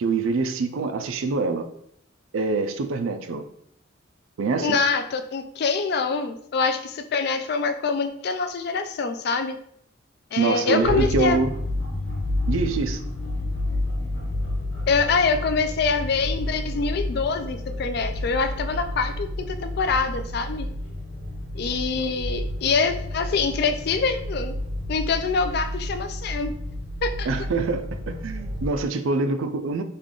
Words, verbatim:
que eu envelheci com, assistindo ela. É Supernatural. Conhece? Não, tô... quem não? Eu acho que Supernatural marcou muito a nossa geração, sabe? É, Nossa, eu comecei eu... a... Diz, diz. Eu, ah, eu comecei a ver em dois mil e doze Supernatural. Eu acho que tava na quarta ou quinta temporada, sabe? E, e assim, cresci vendo. No entanto, meu gato chama Sam. Nossa, tipo, eu lembro que eu, eu não